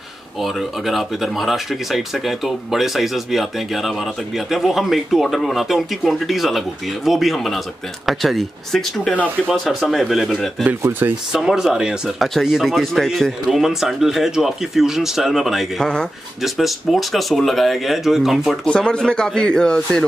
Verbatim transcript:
और अगर आप इधर महाराष्ट्र की साइड से कहें तो बड़े साइजेस भी आते हैं, ग्यारह बारह तक भी आते हैं, वो हम मेक टू ऑर्डर पे बनाते हैं, उनकी क्वांटिटीज अलग होती है, वो भी हम बना सकते हैं। अच्छा जी, सिक्स टू टेन आपके पास हर समय अवेलेबल रहते हैं। बिल्कुल सही। समर्स आ रहे हैं सर। अच्छा, ये देखिए इस टाइप से रोमन सैंडल है जो आपकी फ्यूजन स्टाइल में बनाई गई है, जिसपे स्पोर्ट्स का सोल लगाया गया है, जो कंफर्ट को समर्स में काफी सेल